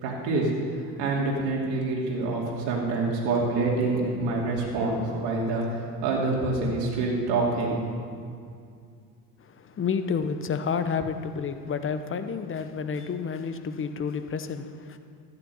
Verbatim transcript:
practice. I am definitely guilty of sometimes formulating my response while the other person is still talking. Me too, it's a hard habit to break, but I'm finding that when I do manage to be truly present,